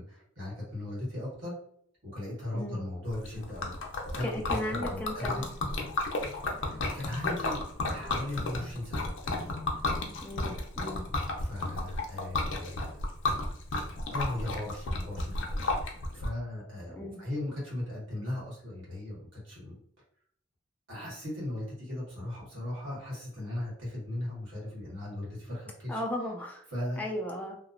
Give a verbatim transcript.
يعني كانت من والدتي أكتر، وك لقيتها رافضة إمم. الموضوع بشدة أوي. ك كان عندك كام سنة؟ كان عندي حوالي أربعة وعشرين سنة. إمم، إمم. ف آآ آه هي أربعة وعشرين، أربعة وعشرين حاجة. ف آآ إمم. فهي ما كانش متقدّم لها أصلًا، اللي هي ما كانتش م أنا حسّيت إن والدتي كده بصراحة، بصراحة حَسِّت إن أنا هاتاخد منها ومش عارف إيه، لإن أنا عند والدتي فرخة في كرشي. آه، ف أيوه، آه.